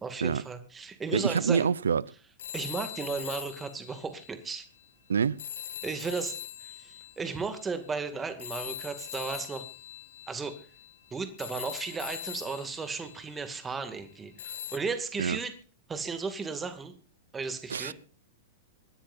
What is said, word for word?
Auf jeden Ja. Fall. Ich muss auch Ich jetzt habe nie sagen, aufgehört. ich mag die neuen Mario Karts überhaupt nicht. Nee? Ich finde das, ich mochte bei den alten Mario Karts, da war es noch, also gut, da waren auch viele Items, aber das war schon primär Fahren irgendwie. Und jetzt Ja. gefühlt passieren so viele Sachen, habe ich das Gefühl.